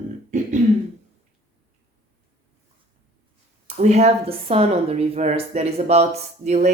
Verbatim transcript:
we have the sun on the reverse that is about delay